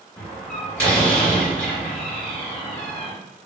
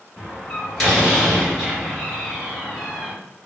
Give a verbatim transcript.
(no speech)